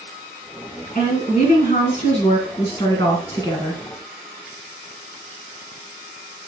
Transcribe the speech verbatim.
And leaving house to his work, we started off together.